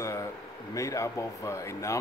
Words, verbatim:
uh, made up of uh, a number